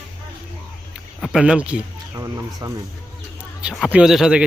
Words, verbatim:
আপনার নাম কি? আমার নাম সামিন। আচ্ছা, আপনি ওদের সাথে